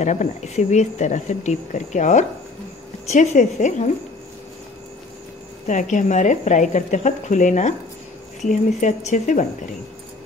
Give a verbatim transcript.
तरह बना, इसे भी इस तरह से डीप करके और अच्छे से इसे हम, ताकि हमारे फ्राई करते वक्त खुले ना, इसलिए हम इसे अच्छे से बंद करेंगे।